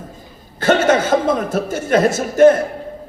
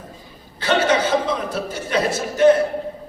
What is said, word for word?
거기다가 한 방을 더 때리자 했을 때